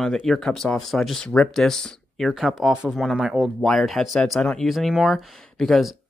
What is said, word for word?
Uh, the ear cup's off, so I just ripped this ear cup off of one of my old wired headsets I don't use anymore because